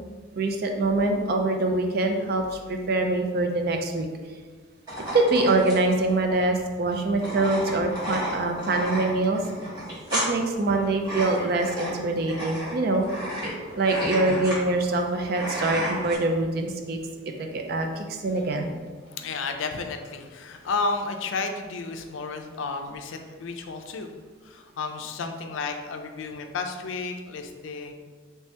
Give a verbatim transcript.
reset moment over the weekend helps prepare me for the next week. It could be organizing my desk, washing my clothes, or plan, uh, planning my meals. It makes Monday feel less intimidating, you know, like you're giving yourself a head start before the routine kicks, it, ag- uh, kicks in again. Yeah, definitely. Um, I try to do a small res- um, reset ritual too. Um, something like uh, reviewing my past week, listing